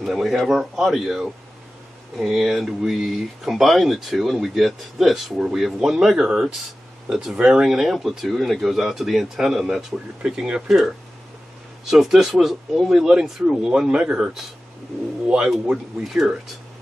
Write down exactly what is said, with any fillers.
And then we have our audio, and we combine the two and we get this, where we have one megahertz that's varying in amplitude, and it goes out to the antenna, and that's what you're picking up here. So if this was only letting through one megahertz, why wouldn't we hear it?